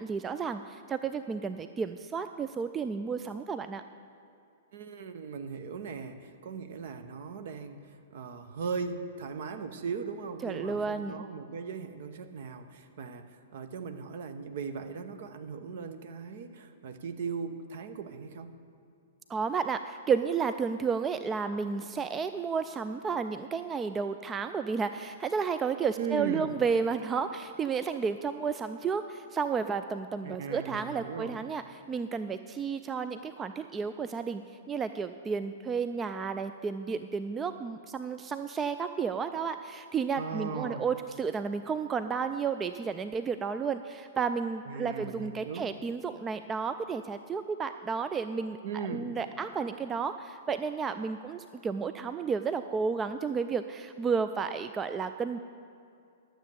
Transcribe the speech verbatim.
Thì rõ ràng cho cái việc mình cần phải kiểm soát cái số tiền mình mua sắm cả bạn ạ. Ừm, mình hiểu nè, có nghĩa là nó đang, ờ, hơi thoải mái một xíu, đúng hông? Chuẩn Nhưng mà không luôn. có một cái giới hạn ngân sách nào. Và, ờ, cho mình hỏi là nh vì vậy đó nó có ảnh hưởng lên cái, ờ, chi tiêu tháng của bạn hay không? Có bạn ạ. Kiểu như là, thường thường ấy là mình sẽ mua sắm vào những cái ngày đầu tháng, bởi vì là hay rất là hay có cái kiểu sale lương Ừm. về mà, đó, thì mình sẽ dành để cho mua sắm trước. Xong rồi vào tầm tầm À, vào giữa tháng hay mình là cuối hiểu. tháng nha, mình cần phải chi cho những cái khoản thiết yếu của gia đình, như là, kiểu, tiền thuê nhà này, tiền điện, tiền nước, ừm, xăm xăng xe các kiểu á, đó bạn. Thì nha, mình cũng nói ôi, Ờ. thực sự rằng là mình không còn bao nhiêu để chi trả những cái việc đó luôn. Và mình lại À, phải mình dùng cái thẻ hiểu. tín dụng này, đó, cái thẻ trả trước ấy bạn, đó, để mình, à, Ừm. để áp vào những cái đó. Vậy nên nha, mình cũng s kiểu, mỗi tháng mình đều rất là cố gắng trong cái việc vừa phải, gọi là, cân